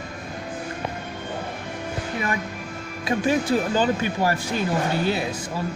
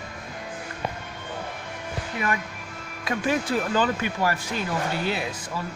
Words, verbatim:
You know, compared to a lot of people I've seen over the years on